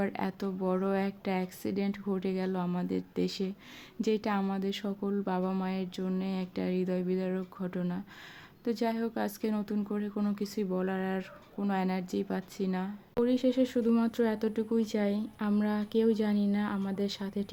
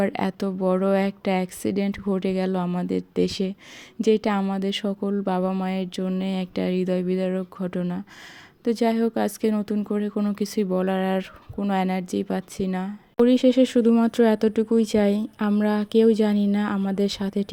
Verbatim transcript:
এত বড় একটা অ্যাক্সিডেন্ট ঘটে গেল আমাদের দেশে, যেটা আমাদের সকল বাবা মায়ের জন্য একটা হৃদয় বিদারক ঘটনা। তো যাই হোক, আজকে নতুন করে কোনো কিছুই বলার আর কোনো এনার্জি পাচ্ছি না। পরিশেষে শুধুমাত্র এতটুকুই চাই, আমরা কেউ জানি না আমাদের সাথে